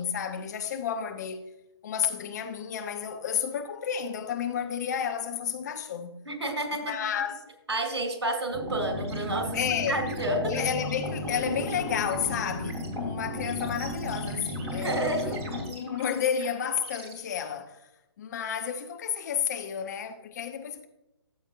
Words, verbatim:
sabe? Ele já chegou a morder uma sobrinha minha, mas eu, eu super compreendo. Eu também morderia ela se eu fosse um cachorro. Mas... a gente passando pano pro nosso é, ela é, bem, ela é bem legal, sabe? Uma criança maravilhosa, assim. Eu, eu morderia bastante ela. Mas eu fico com esse receio, né? Porque aí depois...